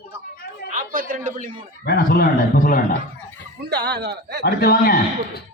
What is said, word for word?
நாற்பத்தி ரெண்டு புள்ளி மூணு வேணாம் சொல்ல வேண்டாம் இப்ப சொல்ல வேண்டாம் அடுத்து வாங்க